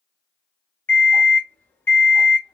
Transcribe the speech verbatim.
(no speech)